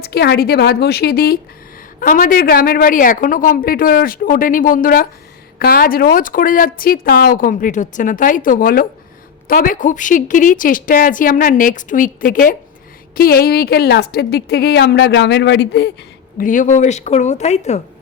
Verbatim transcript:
আজকে হাঁড়িতে ভাত বসিয়ে দিই। আমাদের গ্রামের বাড়ি এখনও কমপ্লিট হয়ে ওঠেনি বন্ধুরা, কাজ রোজ করে যাচ্ছি তাও কমপ্লিট হচ্ছে না, তাই তো বলো। তবে খুব শিগগিরই চেষ্টায় আছি আমরা নেক্সট উইক থেকে, কি এই উইকের লাস্টের দিক থেকেই আমরা গ্রামের বাড়িতে গৃহপ্রবেশ করব, তাই তো।